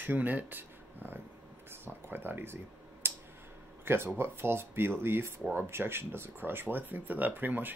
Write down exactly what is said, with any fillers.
tune it. Uh, it's not quite that easy. Okay, so what false belief or objection does it crush? Well, I think that that pretty much